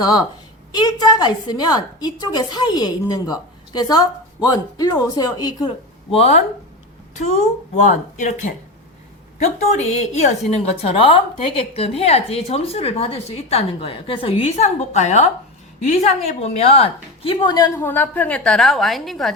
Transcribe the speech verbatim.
그래서 일자가 있으면 이쪽에 사이에 있는 거. 그래서 원, 일로 오세요. 이 그 원, 투, 원 이렇게 벽돌이 이어지는 것처럼 되게끔 해야지 점수를 받을 수 있다는 거예요. 그래서 유의사항 볼까요? 유의사항에 보면 기본형 혼합형에 따라 와인딩 과정